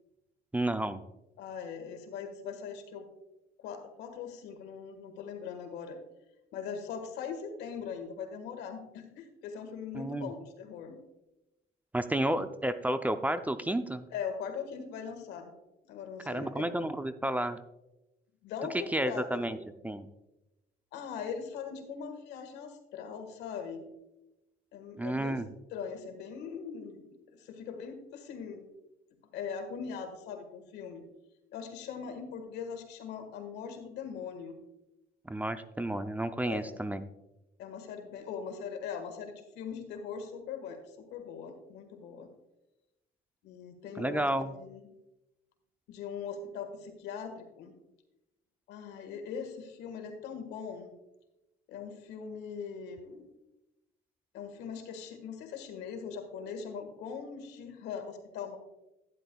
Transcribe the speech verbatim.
Não. Ah, é. Esse vai, esse vai sair, acho que é o qua- quatro ou cinco, não, não tô lembrando agora. Mas é só sai em setembro ainda, vai demorar. Porque esse é um filme muito Hum. bom de terror. Mas tem o... É, falou que é o quarto ou o quinto? É, o quarto ou quinto que vai lançar agora no Caramba, como cinema. é que eu nunca ouvi falar? Dá Do uma que que é procurada. exatamente, assim? Ah, eles fazem tipo uma viagem astral, sabe? É, é bem Hum, estranho, assim, é bem. Você fica bem, assim, é, agoniado, sabe, com o filme. Eu acho que chama, em português, acho que chama A Morte do Demônio. A Morte do Demônio, não conheço É, também. é uma série bem. Ou uma série, é, uma série de filmes de terror super, bué- super boa, muito boa. E tem um outro Legal. também de um hospital psiquiátrico. Ah, e- esse filme ele é tão bom. É um filme. É um filme, acho que é. chi- Não sei se é chinês ou japonês, chama Gongjihan Hospital.